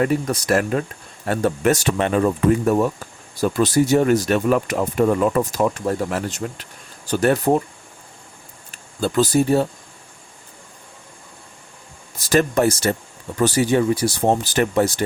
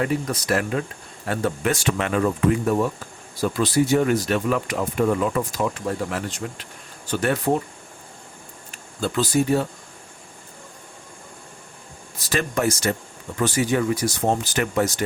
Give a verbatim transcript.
providing the standard and the best manner of doing the work. So procedure is developed after a lot of thought by the management. So therefore, the procedure, step by step, a procedure which is formed step by step,